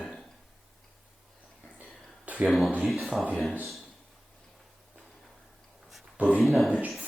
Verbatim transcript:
Twoja modlitwa więc powinna być